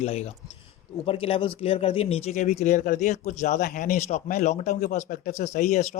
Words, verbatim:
लगेगा। ऊपर के लेवल्स क्लियर कर दिए, नीचे के भी क्लियर कर दिए, कुछ ज़्यादा है नहीं स्टॉक में, लॉन्ग टर्म के पर्सपेक्टिव से सही है स्टॉक।